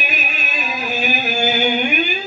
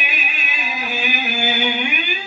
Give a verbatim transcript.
(no speech)